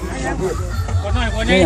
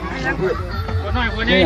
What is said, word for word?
นี่